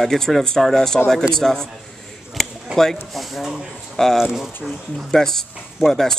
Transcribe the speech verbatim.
Uh, gets rid of Stardust, all that good stuff. Plague. Um, best, one of the best